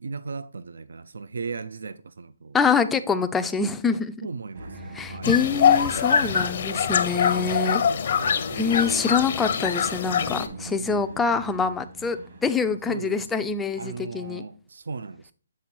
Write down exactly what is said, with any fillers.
田舎だったんじゃないかな。その平安時代とかそのこああ、結構昔。と思いますね。ええ、そうなんですね。えー、知らなかったです。なんか、静岡、浜松っていう感じでした、イメージ的に。あのそうなんです。